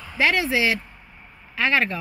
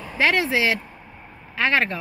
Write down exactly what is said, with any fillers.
That is it. I gotta go.